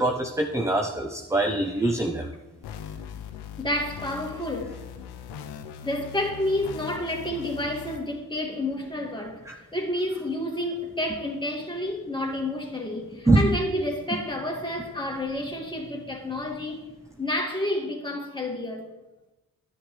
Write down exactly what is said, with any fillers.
Not respecting ourselves while using them. That's powerful. Respect means not letting devices dictate emotional worth. It means using tech intentionally, not emotionally. And when we respect ourselves, our relationship with technology naturally becomes healthier.